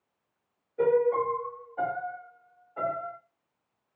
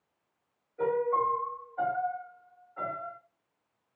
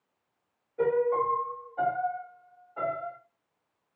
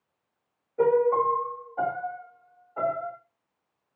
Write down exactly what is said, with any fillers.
(no speech)